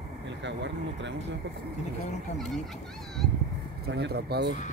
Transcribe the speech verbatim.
El jaguar no lo traemos, ¿no? Tiene que haber un caminito. Están atrapados.